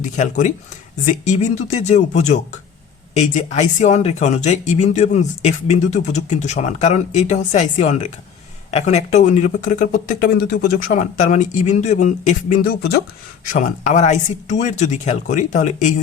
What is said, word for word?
যদি খেয়াল করি যে ই বিন্দুতে যে উপযোগ এই যে আইসি ওয়ান রেখা অনুযায়ী ই বিন্দু এবং এফ বিন্দুতে উপযোগ কিন্তু সমান, কারণ এইটা হচ্ছে আইসি ওয়ান রেখা। এখন একটা নিরপেক্ষ রেখার প্রত্যেকটা বিন্দুতে উপযোগ সমান, তার মানে ই বিন্দু এবং এফ বিন্দু উপযোগ সমান। আবার আইসি টু এর যদি খেয়াল করি তাহলে এই